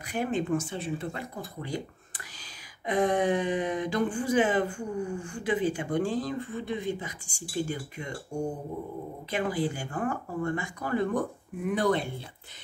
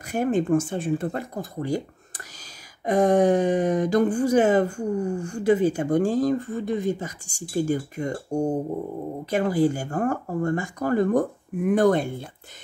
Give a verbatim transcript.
après, mais bon, ça, je ne peux pas le contrôler. Euh, donc, vous, euh, vous, vous devez être abonné, vous devez participer donc, euh, au, au calendrier de l'Avent en me marquant le mot Noël.